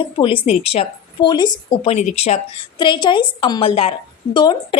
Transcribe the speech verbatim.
police निरीक्षक, police उपनिरीक्षक, त्रेचाळीस अंमलदार, दोन